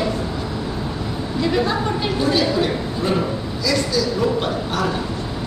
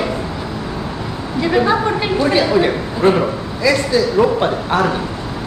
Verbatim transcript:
¿De verdad? ¿Por qué? Porque, oye, por ejemplo, este ropa de army.